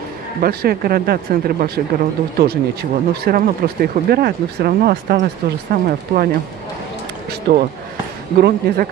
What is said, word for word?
Большие города, центры больших городов тоже ничего. Но все равно просто их убирают, но все равно осталось то же самое в плане, что грунт не закрыт.